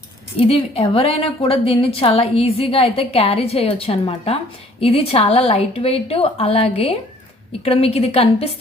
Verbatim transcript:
ఇది ఎవరైనా కూడా దీన్ని చాలా ఈజీగా అయితే క్యారీ చేయొచ్చు అనమాట. ఇది చాలా లైట్ వెయిట్. అలాగే ఇక్కడ మీకు ఇది కనిపిస్తుంది